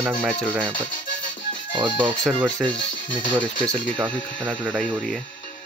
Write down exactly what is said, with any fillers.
खतरनाक मैच चल रहा है यहाँ पर, और बॉक्सर वर्सेस मिथगोर स्पेशल की काफ़ी खतरनाक लड़ाई हो रही है।